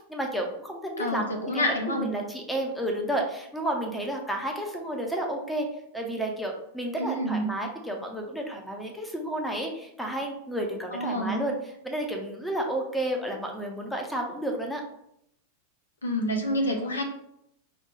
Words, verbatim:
nhưng mà, kiểu, cũng không thân thiết Ờ, lắm, kiểu, thì cũng thì vẫn ngại, đúng kêu mình không? là chị em ừ, đúng rồi. Nhưng mà mình thấy là cả hai cách xưng hô đều rất là ô kê, tại vì là, kiểu, mình rất là thoải Ừm. mái với, kiểu, mọi người cũng đều thoải mái với cái cách xưng hô này ấy, cả hai người đều cảm thấy thoải mái Ờ. luôn. Vậy nên là, kiểu, mình cũng rất là ô kê, gọi là, mọi người muốn gọi sao cũng được luôn á. Ừm, nói chung như thế cũng hay.